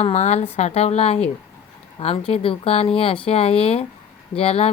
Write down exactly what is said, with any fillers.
माल साठवला आहे. आमचे दुकान हे असे आहे ज्याला